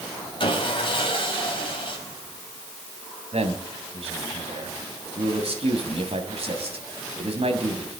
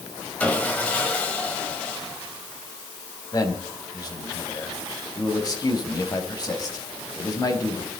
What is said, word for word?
Then, you will excuse me if I persist. It is my duty.